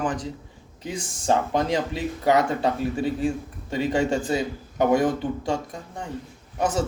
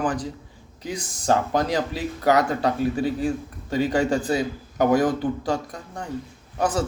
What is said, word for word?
माझी की सापाने आपली कात टाकली तरी की तरी काही त्याचे अवयव तुटतात का? नाही. असंच